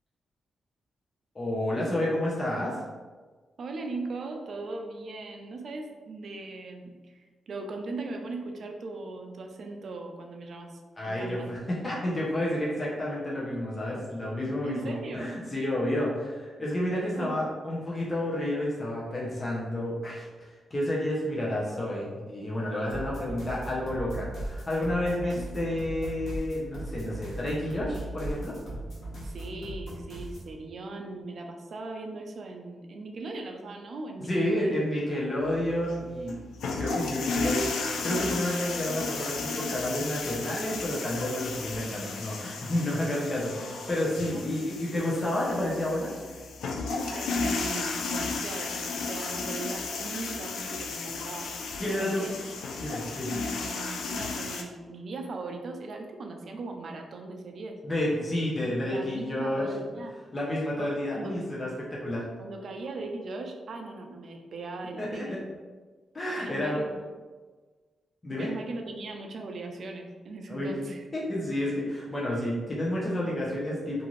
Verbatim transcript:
Hola, Zoe, ¿cómo estás? Hola Nico, ¿todo bien? ¿No sabes de lo contenta que me pone escuchar tu, tu acento cuando me llamas? Me Ay, yo, encanta. yo puedo decir exactamente lo mismo, ¿sabes? Lo mismo ¿En mismo. serio? Sí, obvio. Es que mira que estaba un poquito aburrido y estaba pensando, ay, ¿qué series mirarás hoy? Y bueno, le voy a hacer una pregunta algo loca. ¿Alguna vez viste, no sé, no sé, Drake y Josh, por ejemplo? Sí, sí, serión. Me la pasaba viendo eso en, en Nickelodeon, la pasaba, ¿no? O en Sí, en Disney. Nickelodeon y, y creo que Univision. Creo que no había llegado a otros tipo canales nacionales, pero tampoco los mexicanos, no, no hagas caso. Pero sí, ¿y, y te gustaba? ¿Te parecía buena? Ay, sí, demasiado, demasiado. No perdía un solo capítulo, me encantaba. ¿Quién era tu...? Dime, sí, sí. No, mi- mis días favoritos era, ¿viste cuando hacían como maratón de series? De, sí, de La Drake y misma todo Josh, el día. la misma todo el día. Uy, Cuando, eso era espectacular. cuando caía Drake y Josh, ay, no, no, no me despegaba de la tele. Menos Era... mal, menos mal Dime. que no tenía muchas obligaciones en ese Uy, entonces. sí, es que, bueno, sí, tienes muchas obligaciones, tipo